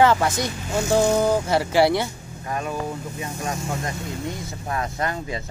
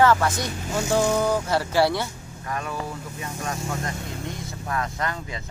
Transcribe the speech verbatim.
Apa sih untuk harganya? Kalau untuk yang kelas kontes ini sepasang biasa